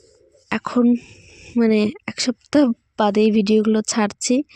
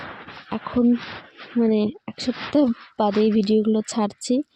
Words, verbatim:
এখন মানে এক সপ্তাহ বাদে এই ভিডিওগুলো ছাড়ছি।